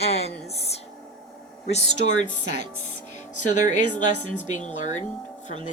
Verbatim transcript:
ends restored sense. So there is lessons being learned from this